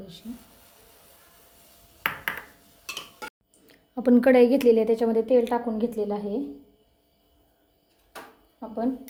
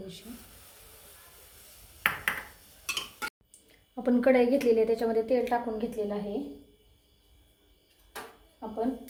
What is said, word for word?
आपण कढई घेतलेली आहे, त्याच्यामध्ये तेल टाकून घेतलेलं आहे. आपण